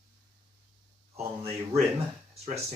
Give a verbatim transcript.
on the rim. It's resting